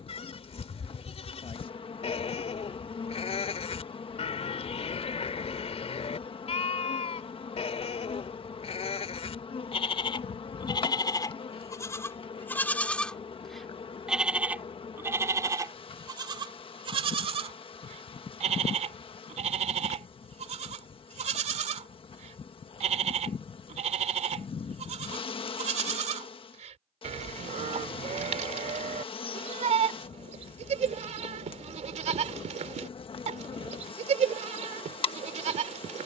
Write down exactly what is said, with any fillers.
(no speech)